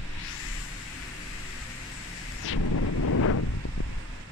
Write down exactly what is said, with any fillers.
(no speech)